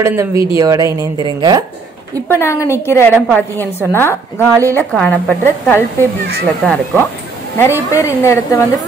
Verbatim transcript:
இந்த வீடியோவோட இணைந்திருங்க. இப்போ நாங்கள் நிற்கிற இடம் பார்த்தீங்கன்னு சொன்னால் காலியில் காணப்படுற தல்பே பீச்சில் தான் இருக்கோம். நிறைய பேர் இந்த இடத்த வந்து